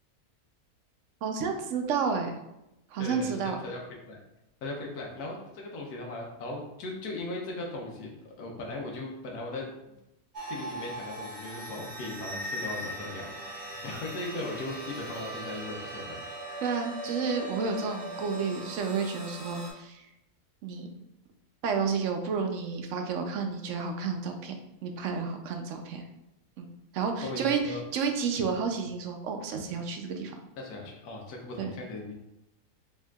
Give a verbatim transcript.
好像知道哎，好像知对对对，它道。叫 quick black，它叫 quick black。然后这个东西的话，然后就就因为这个东西，呃，本来我就本来我在心里面想的东西就是说，可以把它吃掉了就喝掉，然后这个我就一直喝到现在就没有喝了。对啊，就是我会有这种顾虑，所以我会觉得说，你带东西给我，不如你发给我看你觉得好看的照片，你拍了好看的照片，嗯，然后就会哦有呃，就会激起我好奇心说，哦，下次要去这个地方。再想要去啊，这个不同，这样对，子你